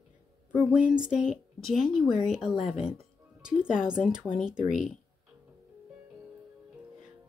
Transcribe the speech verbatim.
For Wednesday, January eleventh, two thousand twenty-three.